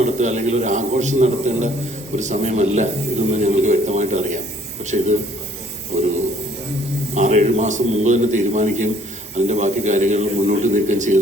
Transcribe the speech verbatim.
നടത്തുക അല്ലെങ്കിൽ ഒരു ആഘോഷം നടത്തേണ്ട ഒരു സമയമല്ല ഇതെന്ന് ഞങ്ങൾക്ക് വ്യക്തമായിട്ട് അറിയാം. പക്ഷെ ഇത് ഒരു ആറേഴ് മാസം മുമ്പ് തന്നെ തീരുമാനിക്കുകയും അതിൻ്റെ ബാക്കി കാര്യങ്ങൾ മുന്നോട്ട് നീക്കം ചെയ്ത്